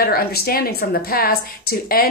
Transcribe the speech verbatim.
better understanding from the past to end